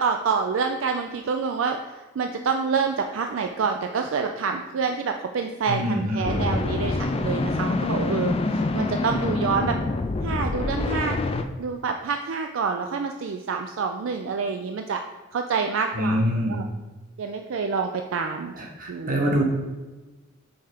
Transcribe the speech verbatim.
ต่อต่อเรื่องกันบางทีก็งงว่ามันจะต้องเริ่มจากภาคไหนก่อน แต่ก็เคยแบบถามเพื่อนที่แบบเขาเป็นแฟนพันธุ์แท้แนวนี้เลยค่ะเลยนะคะเขาบอกเออมันจะต้องดูย้อนแบบห้าดูเรื่องห้าดูแบบภาคห้าก่อนแล้วค่อยมาสี่สามสองหนึ่งอะไรอย่างนี้มันจะเข้าใจมากอืกว่าก็มยังไม่เคยลองไปตามดูเขาเรียกว่าดู